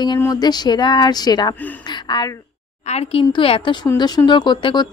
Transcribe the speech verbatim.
এর মধ্যে সেরা আর সেরা। আর আর কিন্তু এত সুন্দর সুন্দর করতে করতে